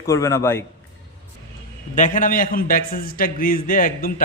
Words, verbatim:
করবে না বাইক। দেখেন আমি এখন ব্যাক সাসেসটা গ্রিজ দিয়ে একদম